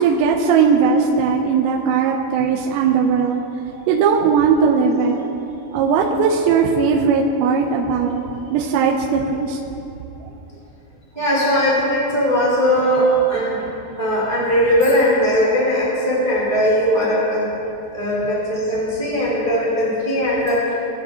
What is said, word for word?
You get so invested in the characters and the world, you don't want to live it. Uh, what was your favorite part about it, besides the twist? Yeah, so I think it was uh, un, uh, unreadable and American accent, and uh, you are a con- uh, consistency and uh, country and uh,